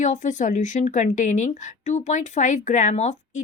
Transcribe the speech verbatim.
of a solution containing two point five gram of